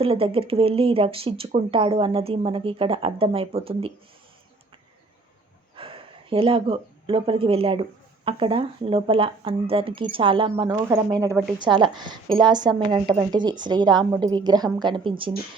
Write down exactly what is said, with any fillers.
భక్తుల దగ్గరికి వెళ్ళి రక్షించుకుంటాడు అన్నది మనకి ఇక్కడ అర్థమైపోతుంది. ఎలాగో లోపలికి వెళ్ళాడు. అక్కడ లోపల అందరికీ చాలా మనోహరమైనటువంటి చాలా విలాసమైనటువంటిది శ్రీరాముడి విగ్రహం కనిపించింది.